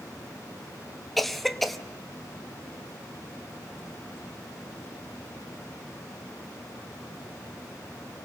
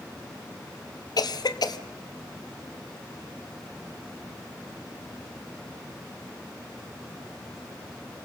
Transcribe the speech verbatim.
(no speech)